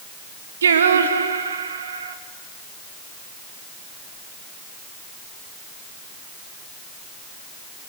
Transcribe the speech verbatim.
(no speech)